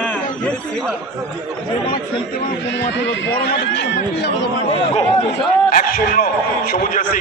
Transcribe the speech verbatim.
এক শূন্য সবুজ